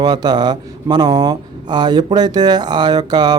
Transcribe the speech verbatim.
తర్వాత మనం ఎప్పుడైతే ఆ యొక్క